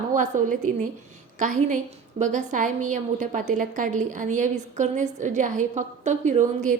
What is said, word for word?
कामं वाचवले तिने. काही नाही बघा, साय मी या मोठ्या पातेल्यात काढली आणि या विस्करने जे आहे फक्त फिरवून घेत